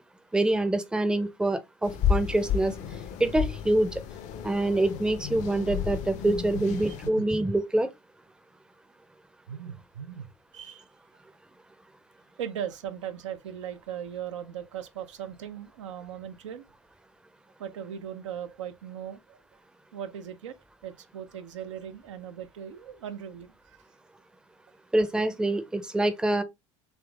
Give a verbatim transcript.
very understanding for of consciousness. It is huge, and it makes you wonder that the future will be truly look like. It does. Sometimes I feel like uh, you're on the cusp of something uh, momentary, but uh, we don't uh, quite know what is it yet. It's both exhilarating and a bit uh, unrevealing. Precisely, it's like a